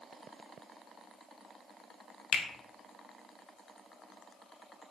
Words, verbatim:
(no speech)